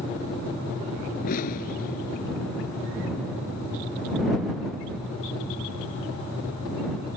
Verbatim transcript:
(no speech)